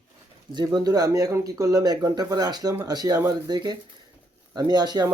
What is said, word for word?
যে বন্ধুরা আমি এখন কি করলাম, এক ঘন্টা পরে আসলাম, আসি আমার দেখে আমি আসি আমার